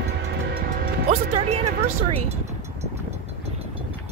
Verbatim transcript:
Oh, it's the thirtieth anniversary.